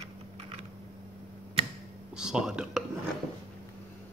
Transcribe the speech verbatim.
صادق.